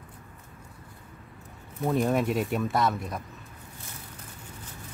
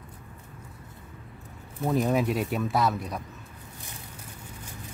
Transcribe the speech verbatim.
หมูนี่มันจะได้เต็มตามดีครับ